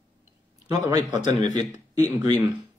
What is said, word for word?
Not the right pods anyway. If you're eating green